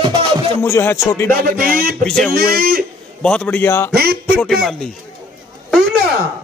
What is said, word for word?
जम्मू जो है छोटी माली में विजय हुए, बहुत बढ़िया छोटी माली।